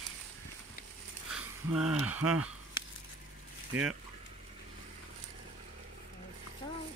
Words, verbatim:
Uh-huh. Yep.